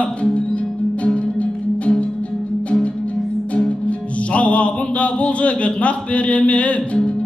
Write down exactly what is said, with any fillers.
Жауабында бұл жігіт нақ бере ме?